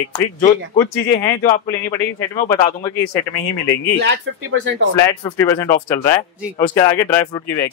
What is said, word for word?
जो कुछ चीजें हैं जो आपको लेनी पड़ेगी सेट में, वो बता दूंगा कि इस सेट में ही मिलेंगी। Flat fifty percent of flat fifty percent of चल रहा है। उसके आगे ड्राई फ्रूट की बैग